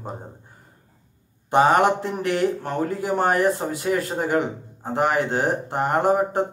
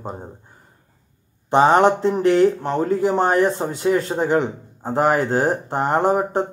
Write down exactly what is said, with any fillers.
പറഞ്ഞത്. താളത്തിൻ്റെ മൗലികമായ സവിശേഷതകൾ, അതായത് താളവട്ട